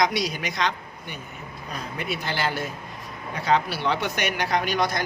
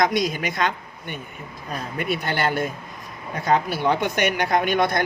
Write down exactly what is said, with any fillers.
นี่เห็นไหมครับนี่อ่า Made in Thailand เลยนะครับ หนึ่งร้อยเปอร์เซ็นต์ นะครับอันนี้ล้อแท้